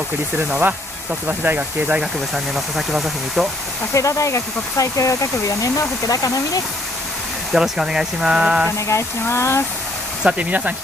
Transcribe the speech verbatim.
お送りするのは一橋大学経済学部さんねんの佐々木正文と早稲田大学国際教養学部よねんの福田かなみです。よろしくお願いします。よろしくお願いします。さて皆さん